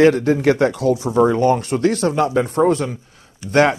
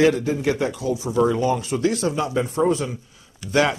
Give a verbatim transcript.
It didn't get that cold for very long, so these have not been frozen that